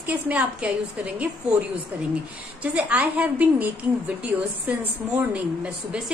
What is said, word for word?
Case में आप क्या यूज करेंगे, फोर यूज करेंगे। जैसे I have been making videos since morning, मैं सुबह से